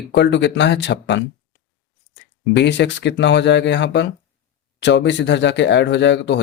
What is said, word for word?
Equal to कितना है छप्पन। बीस एक्स कितना हो जाएगा यहाँ पर, चौबीस इधर जाके ऐड हो जाएगा तो